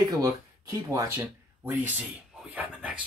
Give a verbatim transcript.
Take a look. Keep watching. What do you see? What we got in the next